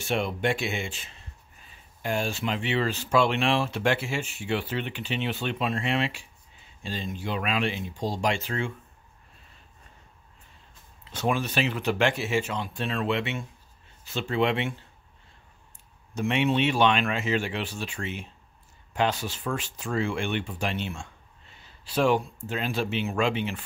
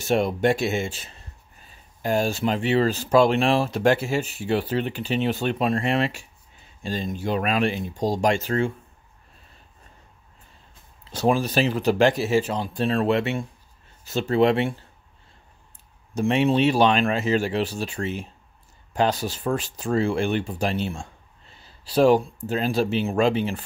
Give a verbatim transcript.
So Beckett hitch, as my viewers probably know, the Beckett hitch, you go through the continuous loop on your hammock and then you go around it and you pull the bight through. So one of the things with the Beckett hitch on thinner webbing, slippery webbing, the main lead line right here that goes to the tree passes first through a loop of Dyneema. So there ends up being rubbing and